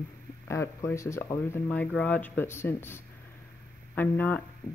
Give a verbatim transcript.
at places other than my garage, but since I'm not